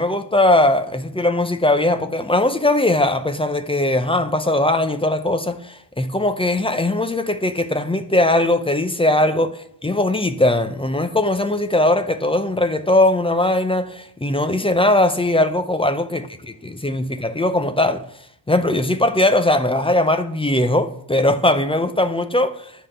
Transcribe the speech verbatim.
Me gusta ese estilo de música vieja, porque la música vieja, a pesar de que ajá, han pasado años y toda la cosa, es como que es la, es la música que te que transmite algo, que dice algo, y es bonita. No, no es como esa música de ahora que todo es un reggaetón, una vaina, y no dice nada así, algo, co- algo que, que- que- que significativo como tal. Por ejemplo, yo soy partidario, o sea, me vas a llamar viejo, pero a mí me gusta mucho.